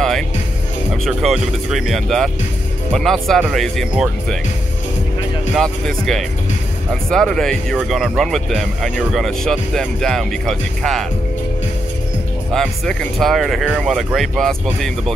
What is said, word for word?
I'm sure Coach will disagree with me on that, but not Saturday is the important thing. Not this game. On Saturday, you were going to run with them and you were going to shut them down because you can. I'm sick and tired of hearing what a great basketball team the Bulgarians